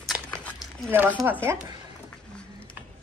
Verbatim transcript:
¿Lo vas a vaciar?